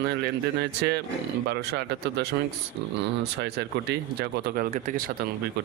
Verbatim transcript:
লেনদেন হয়েছে বারোশো আটাত্তর দশমিক ছয় চার কোটি, যা গতকালকে থেকে সাতানব্বই কোটি।